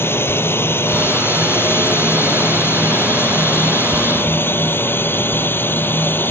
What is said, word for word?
(no speech)